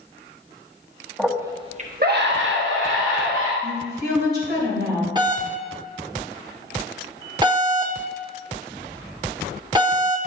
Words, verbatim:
I feel much better now.